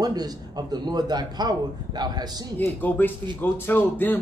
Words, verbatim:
wonders of the Lord thy power thou hast seen. Yeah, go basically go tell them